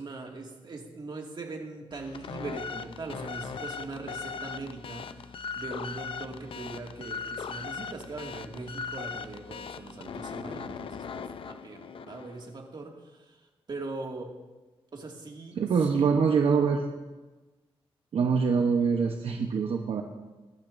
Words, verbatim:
Una, es, es, no es de venta libre como tal, o sea, necesitas una receta médica de un doctor que te diga que, que si necesitas, que ahora en México la que bueno, se nos alcanza, también va a haber ese factor, pero, o sea, sí. Sí, pues lo hemos llegado a ver, lo hemos llegado a ver este, incluso para